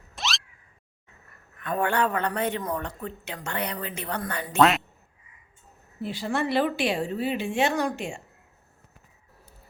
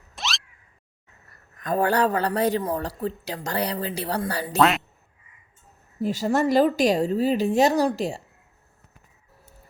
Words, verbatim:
അവളെ അവളെ മരുമോളെ കുറ്റം പറയാൻ വേണ്ടി വന്നാണ്ടി. നിഷ നല്ല കുട്ടിയാ, ഒരു വീടും ചേർന്ന കുട്ടിയാ.